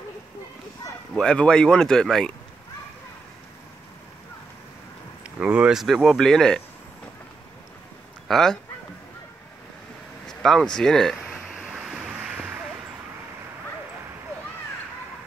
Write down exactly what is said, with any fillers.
Whatever way you want to do it, mate. Ooh, it's a bit wobbly, isn't it? Huh? It's bouncy, isn't it?